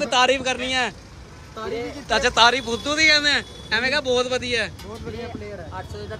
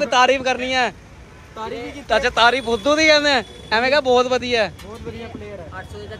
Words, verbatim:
तारीफ करनी है तारीफ अच्छा तारीफ उदू दी कहते हैं एवें क्या बहुत वधिया बहुत वधिया प्लेयर है।